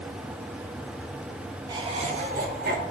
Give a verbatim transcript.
(no speech)